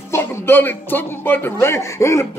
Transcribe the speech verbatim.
fucking done it, talking about the rain in the